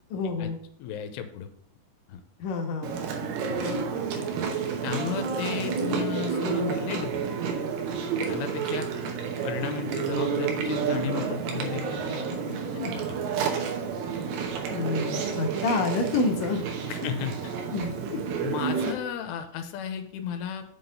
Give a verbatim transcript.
हो, हो. वेळेच्या पुढं. हां. हां, हां. त्यामुळं ते तुम्हाला असं म्हणजे मला त्याच्या परिणामांची जबाबदारीची जाणीव म्हणजे हं. आता आलं तुमचं. हं. माझं अ, असं आहे की मला